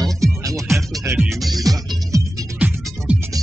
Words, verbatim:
I will have to have you relax.